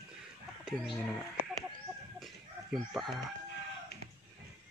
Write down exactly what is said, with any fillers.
Tingnan nyo naman yung paa.